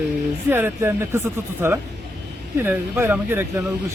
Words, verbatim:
Ziyaretlerini kısıtlı tutarak yine bayramın gereklerine uygun